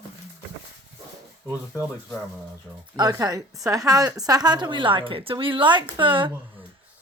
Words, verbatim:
It was a failed experiment, Joe. Yes. Okay, so how so how do we like it? Do we like the